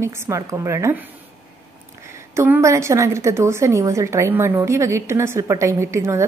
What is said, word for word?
Mix ಮಾಡ್ಕೊಂಬಿಡೋಣ. ತುಂಬಾ ಚೆನ್ನಾಗಿರುತ್ತೆ ದೋಸೆ. ನೀವು ಒಂದ್ಸಲ ಟ್ರೈ ಮಾಡಿ ನೋಡಿ. ಇವಾಗ ಹಿಟ್ಟನ್ನ ಸ್ವಲ್ಪ ಟೈಮ್ ಇಟ್ಟಿದ್ನು ಅಂದ್ರೆ